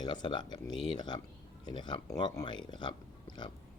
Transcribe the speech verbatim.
ลักษณะแบบนี้นะครับเห็นไหมครับงอกใหม่นะครับนะครับ